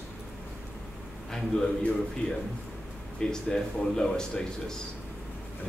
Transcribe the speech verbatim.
Anglo-European, it's therefore lower status. And